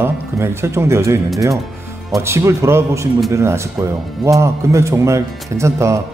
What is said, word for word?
금액이 설정되어져 있는데요. 어, 집을 돌아보신 분들은 아실 거예요. 와, 금액 정말 괜찮다.